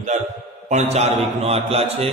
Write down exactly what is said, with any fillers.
અંદર પણ ચાર વીકનો આટલા છે.